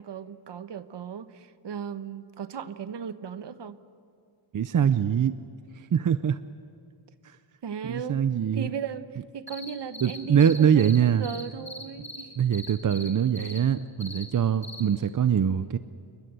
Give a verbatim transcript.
Có có, kiểu, có, ờm, có chọn cái năng lực đó nữa không? Nghĩ sao vậy? Nghĩ sao Sao? Thì vậy? bây giờ thì coi như là ending Nếu nếu cuộc vậy đời không nha, ngờ thôi. nếu vậy từ từ nếu vậy á, mình sẽ cho mình sẽ có nhiều cái